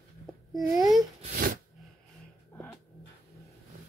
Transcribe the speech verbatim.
Hmm.